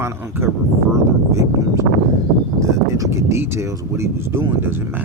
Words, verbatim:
trying to uncover further victims. The intricate details of what he was doing doesn't matter.